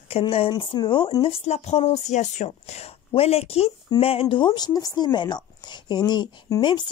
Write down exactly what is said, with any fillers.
كنسمعوا نفس لا برونونسياسيون ولكن ما عندهمش نفس المعنى. يعني ميم